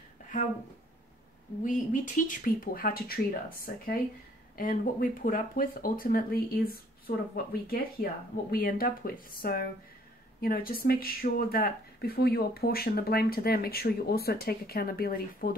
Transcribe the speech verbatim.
how we, we teach people how to treat us, okay? And what we put up with ultimately is sort of what we get here, what we end up with. So, you know, just make sure that before you apportion the blame to them, make sure you also take accountability for the